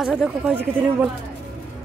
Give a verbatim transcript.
अच्छा देखो कैसे कितनी बोल